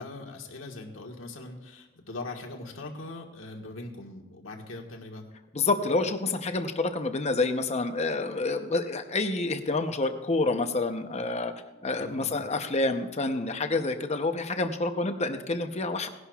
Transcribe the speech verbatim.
آآ أسئلة زي أنت قُلت مثلًا تدوّر على حاجة مشتركة آآ ما بينكم، وبعد كده بتعمل إيه بقى؟ بالضبط، اللي هو شوف مثلًا حاجة مشتركة ما بيننا زي مثلًا آآ ب أي اهتمام مشترك، كورة مثلًا آآ آآ مثلًا أفلام، فَن، حاجة زي كده اللي هو في حاجة مشتركة ونبدأ نتكلّم فيها واح